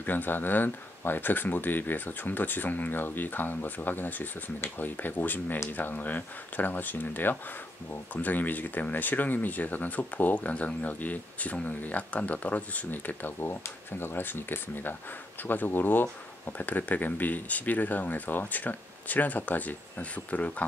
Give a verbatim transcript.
변사는 에프엑스 모드에 비해서 좀 더 지속 능력이 강한 것을 확인할 수 있었습니다. 거의 백오십 매 이상을 촬영할 수 있는데요. 뭐 검정 이미지이기 때문에 실용 이미지에서는 소폭 연사 능력이 지속 능력이 약간 더 떨어질 수는 있겠다고 생각을 할 수는 있겠습니다. 추가적으로 배터리팩 엠비 십일을 사용해서 칠 연사까지 연사 속도를 강